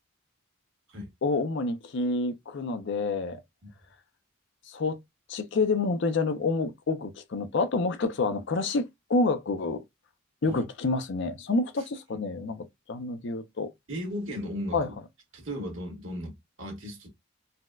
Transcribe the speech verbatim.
はい。を主に聞くので、うん。そっち系でも本当にジャンルを多く聞くのと、あともう一つはあのクラシック音楽よく聞はい。きますね。その二つですかね。なんかジャンルで言うと。英語圏の音楽、はいはい。例えばど、どんなアーティスト